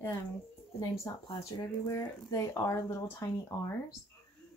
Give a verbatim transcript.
Um, the name's not plastered everywhere. They are little tiny R's.